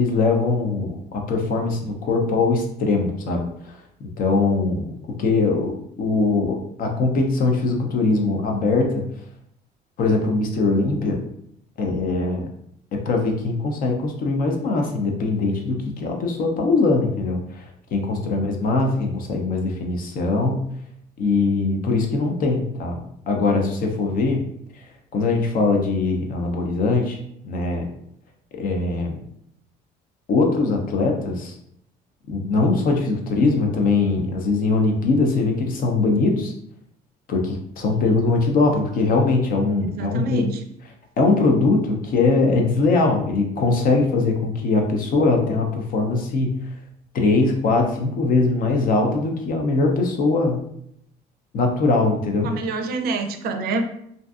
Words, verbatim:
eles levam a performance do corpo ao extremo, sabe? Então, o que o, a competição de fisiculturismo aberta, por exemplo, o mister Olympia, é, é para ver quem consegue construir mais massa, independente do que aquela pessoa está usando, entendeu? Quem constrói mais massa, quem consegue mais definição, e por isso que não tem, tá? Agora, se você for ver, quando a gente fala de anabolizante, né, é, outros atletas, não só de fisiculturismo, mas também, às vezes, em Olimpíadas, você vê que eles são banidos porque são pegos no antidoping, porque realmente é um, é um, Exatamente. é um produto que é, é desleal. Ele consegue fazer com que a pessoa ela tenha uma performance três, quatro, cinco vezes mais alta do que a melhor pessoa natural, Com a entendeu? melhor genética, né?